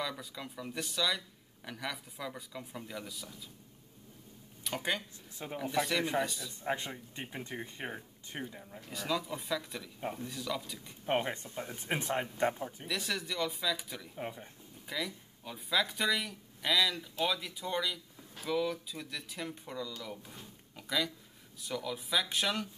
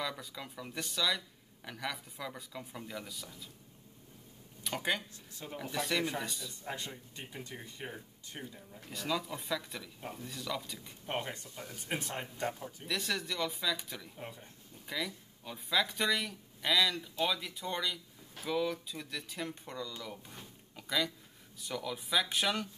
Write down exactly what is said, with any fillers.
fibers come from this side and half the fibers come from the other side. Okay? So the and olfactory the tract is actually deep into here too then, right? It's or? not olfactory. Oh. This is optic. Oh, okay. So it's inside that part too? This is the olfactory. Oh, okay. Okay? Olfactory and auditory go to the temporal lobe. Okay? So olfaction